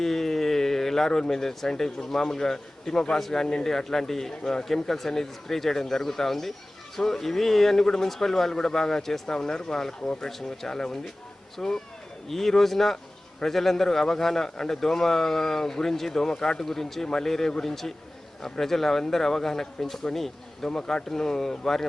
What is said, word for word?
Larval maintenance అంటే ఇప్పుడు మామూలుగా టిమోఫాస్ కానివ్వండి అట్లాంటి కెమికల్స్ అనేది స్ప్రే చేయడం జరుగుతూ ఉంది. సో ఇవి అన్నీ కూడా మున్సిపల్ వాళ్ళు కూడా బాగా చేస్తూ ఉన్నారు, వాళ్ళ కోఆపరేషన్ చాలా ఉంది. సో ఈ రోజున ప్రజలందరూ అవగాహన అంటే దోమ గురించి, దోమ కాటు గురించి, మలేరియా గురించి ప్రజలు అందరూ అవగాహన పెంచుకొని దోమ కాటును బారిన